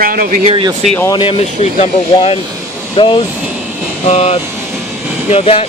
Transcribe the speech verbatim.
Around over here, your feet on Emmett Street number one. Those, uh, you know, that